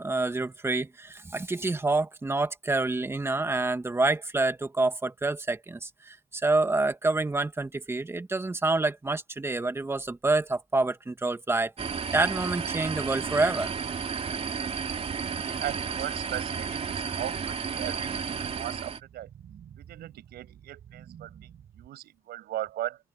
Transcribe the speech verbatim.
uh, zero three, uh, Kitty Hawk, North Carolina, and the Wright Flyer took off for twelve seconds. So, uh, covering one hundred twenty feet, it doesn't sound like much today, but it was the birth of powered control flight. That moment changed the world forever. And what's fascinating is how quickly everything advanced after that. Within a decade, airplanes were being used in World War One,